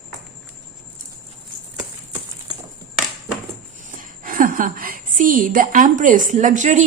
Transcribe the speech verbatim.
See, the Empress, luxury